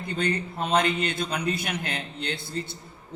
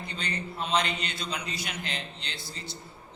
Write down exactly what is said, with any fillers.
कि भाई हमारी ये जो कंडीशन है ये स्विच